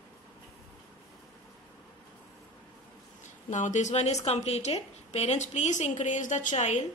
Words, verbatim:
Now this one is completed. Parents, please encourage the child